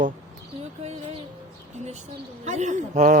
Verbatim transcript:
Yok hayır hayır. Güneşten dolayı. Ha.